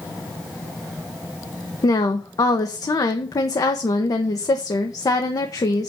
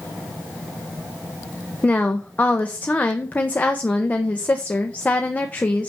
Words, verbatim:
Now, all this time, Prince Asmund and his sister sat in their trees